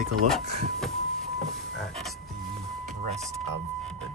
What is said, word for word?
Take a look at the rest of